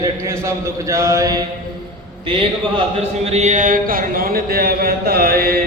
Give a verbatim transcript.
ਡਿਠੇ ਸਭ ਦੁਖ ਜਾਏ। ਤੇਗ ਬਹਾਦਰ ਸਿਮਰਿਐ ਘਰ ਨੌ ਨਿਧਿਆ ਵਹਿ ਧਾਏ।